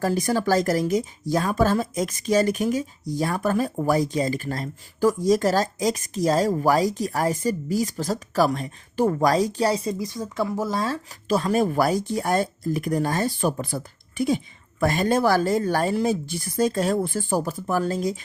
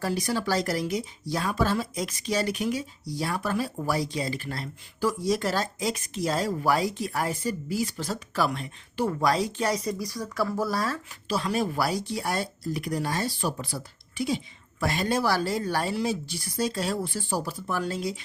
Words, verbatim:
Condition apply करेंगे, यहाँ पर हमें एक्स की आय लिखेंगे, यहाँ पर हमें वाई की आय लिखना है। तो ये कह रहा है एक्स की आय वाई की आय से बीस प्रतिशत कम है, तो वाई की आय से बीस प्रतिशत कम बोल रहा है, तो हमें वाई की आय लिख देना है सौ प्रतिशत। ठीक है, पहले वाले लाइन में जिससे कहे उसे सौ प्रतिशत मान लेंगे,